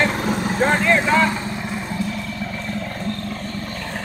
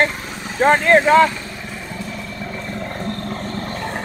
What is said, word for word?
John here, Doc.